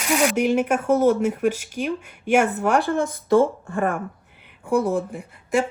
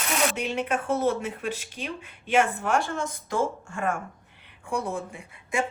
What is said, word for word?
холодильника холодних вершків я зважила сто грам холодних.